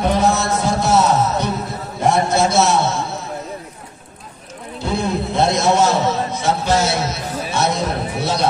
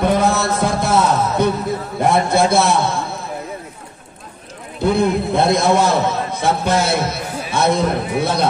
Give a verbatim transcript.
Relawan serta tim dan jaga diri dari awal sampai akhir laga.